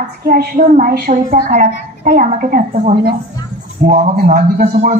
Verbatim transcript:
আজকে আসলে ওর মায়ের শরীরটা খারাপ, তাই আমাকে থাকতে বললো। ও আমাকে না জিজ্ঞাসা করে